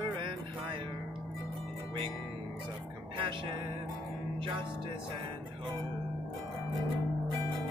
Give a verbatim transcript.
and higher on the wings of compassion, justice, and hope.